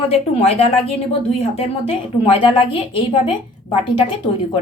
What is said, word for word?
মধ্যে একটু ময়দা লাগিয়ে নেব, দুই হাতের মধ্যে একটু ময়দা লাগিয়ে এইভাবে বাটিটাকে তৈরি করে